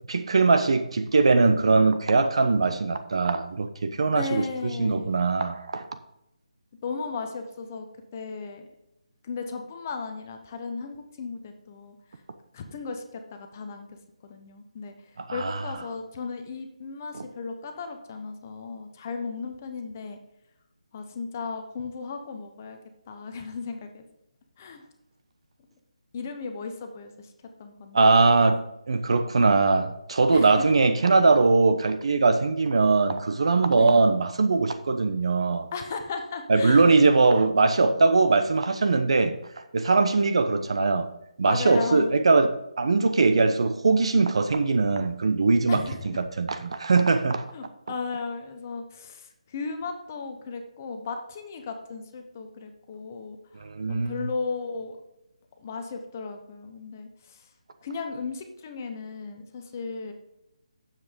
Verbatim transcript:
피클 맛이 깊게 배는 그런 괴악한 맛이 났다. 이렇게 표현하시고 싶으신 네. 거구나. 너무 맛이 없어서 그때 근데 저뿐만 아니라 다른 한국 친구들도 같은 걸 시켰다가 다 남겼었거든요. 근데 아. 외국 가서 저는 입맛이 별로 까다롭지 않아서 잘 먹는 편인데 아 진짜 공부하고 먹어야겠다 그런 생각했어요. 이름이 멋있어 보여서 시켰던 건데. 아, 음, 그렇구나. 저도 나중에 캐나다로 갈 기회가 생기면 그 술 네. 한번 맛은 보고 싶거든요. 아니, 물론 이제 뭐 맛이 없다고 말씀을 하셨는데 사람 심리가 그렇잖아요. 맛이 없을, 맞아요. 그러니까 안 좋게 얘기할수록 호기심이 더 생기는 그런 노이즈 마케팅 같은. 아, 그래서 그 맛도 그랬고 마티니 같은 술도 그랬고 어, 음, 별로 맛이 없더라고요. 근데 그냥 음식 중에는 사실